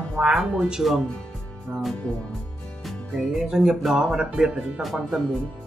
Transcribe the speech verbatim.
hóa môi trường uh, của cái doanh nghiệp đó, và đặc biệt là chúng ta quan tâm đến